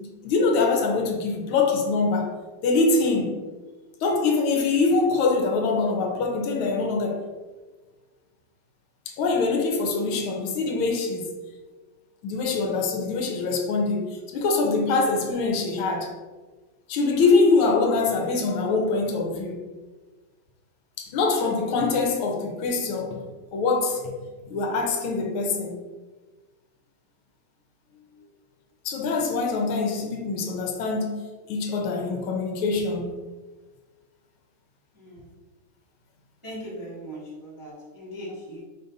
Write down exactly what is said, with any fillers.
Do you know the advice I'm going to give you? Block his number, delete him. Don't even if he even calls you with another number, block him, tell him that you're no longer. When you were looking for solution, you see the way she's the way she understood, the way she's responding. It's because of the past experience she had. She'll be giving you her own answer based on her own point of view, not from the context of the question or what you are asking the person. So that's why sometimes you see people misunderstand each other in communication. Thank you very much for that. Indeed, you